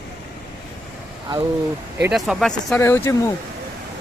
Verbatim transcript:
आउ एटा सभा शेष रे होची मु